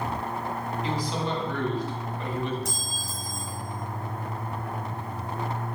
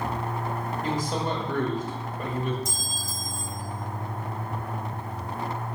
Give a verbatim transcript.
He was somewhat bruised, but he was